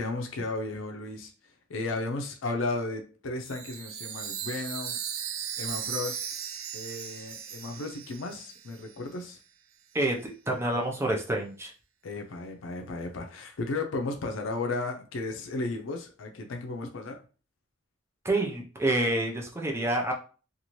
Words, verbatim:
Habíamos quedado, viejo Luis. Eh, habíamos hablado de tres tanques, si no estoy mal. Venom, Emma Frost. Eh, Emma Frost, ¿y qué más? ¿Me recuerdas? Eh, t- también hablamos sobre Strange. Epa, epa, epa, epa. Yo creo que podemos pasar ahora. ¿Quieres elegir vos? ¿A qué tanque podemos pasar? Ok, eh, yo escogería a